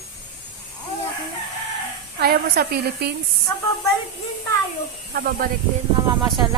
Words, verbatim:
Ayaw mo sa Philippines? Kababalik din tayo. Kababalik din, mamamasyal.